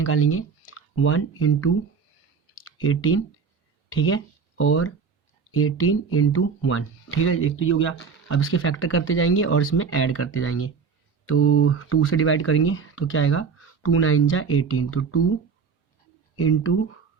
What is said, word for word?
निकालेंगे one into eighteen, ठीक है, और एटीन इंटू वन, ठीक है, एक तो ये हो गया। अब इसके फैक्टर करते जाएंगे और इसमें ऐड करते जाएंगे, तो टू से डिवाइड करेंगे तो क्या आएगा, टू नाइन जा एटीन, तो टू इंटू